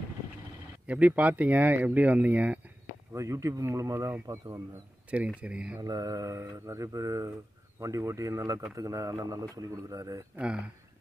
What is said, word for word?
எப்படி பார்த்தீங்க, எப்படி வந்தீங்க? அதான் யூடியூப் மூலமாக தான் பார்த்து வந்தேன். சரிங்க சரிங்க. அதில் நிறைய பேர் வண்டி ஓட்டி நல்லா கற்றுக்கினேன், அண்ணன் நல்லா சொல்லி கொடுக்குறாரு. ஆ